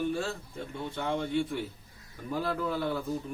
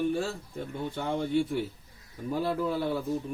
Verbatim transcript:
त्यात भाऊचा आवाज येतोय पण मला डोळा लागला तो उठून